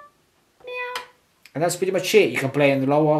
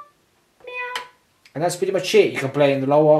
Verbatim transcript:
Meow. And that's pretty much it. You can play in the lower